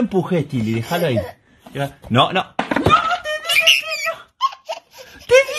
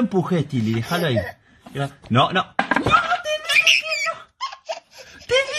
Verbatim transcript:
empujé, Tilly, déjalo ahí. No, no.